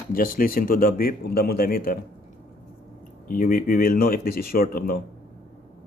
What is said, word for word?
Just listen to the beep of the multimeter. You will, we will know if this is short or no.